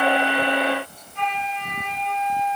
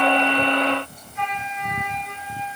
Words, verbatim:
(no speech)